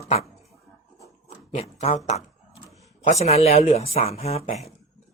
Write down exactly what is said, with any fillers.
ตัดเนี่ยเก้าตัดเพราะฉะนั้นแล้วเหลือสามห้าแปด